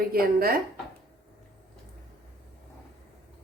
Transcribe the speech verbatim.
weekend